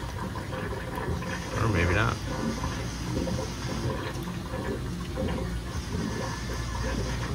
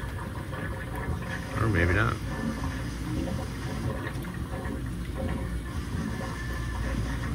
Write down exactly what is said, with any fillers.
Or maybe not.